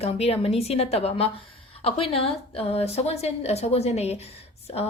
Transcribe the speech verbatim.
ꯀꯥꯡꯕꯤꯔꯝꯃꯅꯤ ꯁꯤ ꯅꯠꯇꯕ ꯑꯃ ꯑꯩꯈꯣꯏꯅ ꯁꯒꯣꯜꯁꯦꯟ ꯁꯒꯣꯜꯁꯦꯟ ꯂꯩꯌꯦ